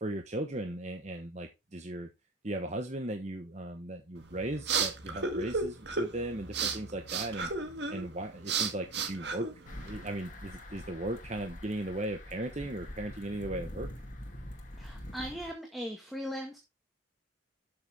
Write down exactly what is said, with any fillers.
for your children, and, and like, does your do you have a husband that you um that you raise that you help raise with them and different things like that, and and why it seems like do you work? I mean, is, is the work kind of getting in the way of parenting, or parenting getting in the way of work? I am a freelance